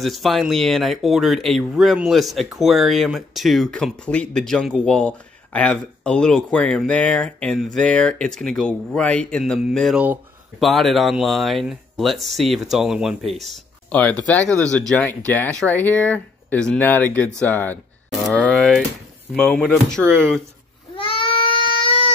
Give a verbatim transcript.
It's finally in. I ordered a rimless aquarium to complete the jungle wall. I have a little aquarium there and there. It's gonna go right in the middle. Bought it online. Let's see if it's all in one piece. All right, the fact that there's a giant gash right here is not a good sign. All right, moment of truth.